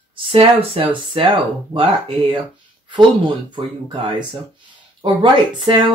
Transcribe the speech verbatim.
So, so, so, what a full moon for you guys. All right, so